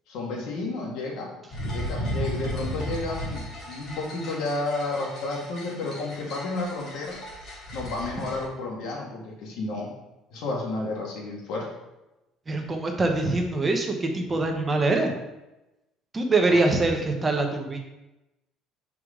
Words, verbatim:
Son vecinos, llegan, llegan, de, de pronto llegan un poquito ya arrastrándose, pero con que pasen la frontera nos va a mejorar a los colombianos, porque que si no, eso va a ser una guerra civil fuerte. Pero ¿cómo estás diciendo eso? ¿Qué tipo de animal eres? Tú deberías ser el que está en la turbina.